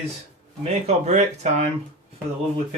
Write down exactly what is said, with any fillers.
It's make or break time for the lovely